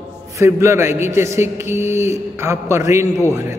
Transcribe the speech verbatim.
फिर ब्लर आएगी, जैसे कि आपका रेनबो है